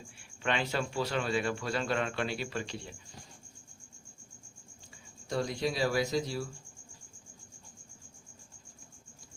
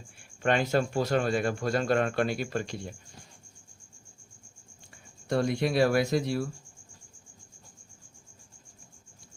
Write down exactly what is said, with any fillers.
प्राणी संपोषण हो जाएगा, भोजन ग्रहण करने की प्रक्रिया। तो लिखेंगे वैसे जीव